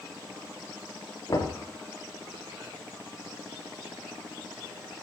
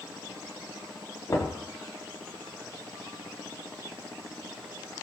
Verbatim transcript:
(no speech)